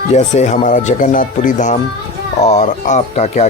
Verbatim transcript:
जैसे हमारा जगन्नाथपुरी धाम और आपका क्या